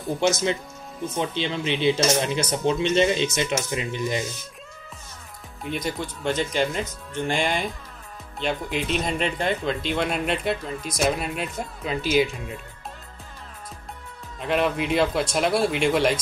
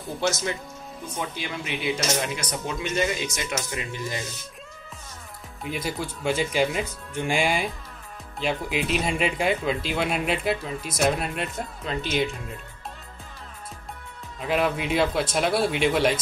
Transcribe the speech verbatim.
ऊपर इसमें to forty M M radiator लगाने का सपोर्ट मिल जाएगा, एक साइड ट्रांसपेरेंट मिल जाएगा। तो ये थे कुछ बजट कैबिनेट्स जो नए आए। ये आपको एटीन हंड्रेड का है, ट्वेंटी वन हंड्रेड का, ट्वेंटी सेवन हंड्रेड का, ट्वेंटी एट हंड्रेड का। अगर आप वीडियो आपको अच्छा लगा तो वीडियो को लाइक